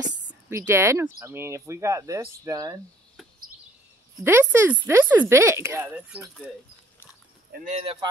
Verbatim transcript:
Yes, we did. I mean, if we got this done. This is, this is big. Yeah, this is big. And then if I